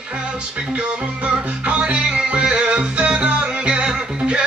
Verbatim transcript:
Has become a hiding within again.